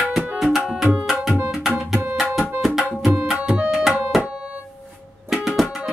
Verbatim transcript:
(no speech)